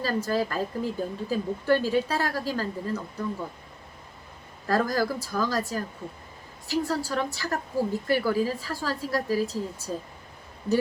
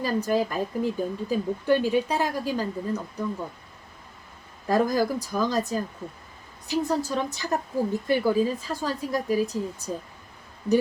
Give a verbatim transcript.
남자의 말끔히 면도된 목덜미를 따라가게 만드는 어떤 것. 나로 하여금 저항하지 않고 생선처럼 차갑고 미끌거리는 사소한 생각들을 지닌 채